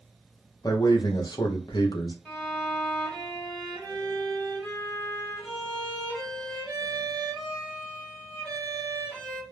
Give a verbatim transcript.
by waving assorted papers.